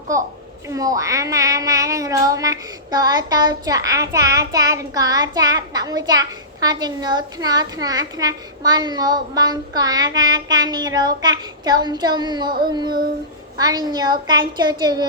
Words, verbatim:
Cô một a ma ma năng rô ma tôi tôi cho a cha a cha đừng có cha động với cha thôi chừng nữa thọ thọ thọ bon ngô bon có a ca ca năng rô ca chung chung ngô ngư con nhớ can chơi chơi